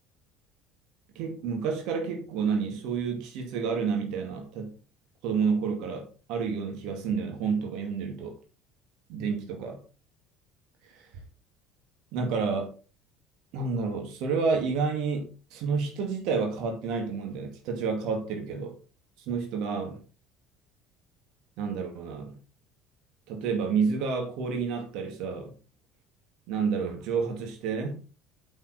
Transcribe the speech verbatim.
け、昔から結構何、そういう気質があるなみたいな、た子供の頃からあるような気がするんだよね。本とか読んでると、電気とか。だから、なんだろう、それは意外に、その人自体は変わってないと思うんだよね。形は変わってるけど、その人が、なんだろうな、例えば水が氷になったりさ、なんだろう、蒸発して、